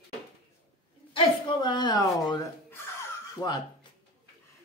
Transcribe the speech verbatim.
Escobar ahora. What?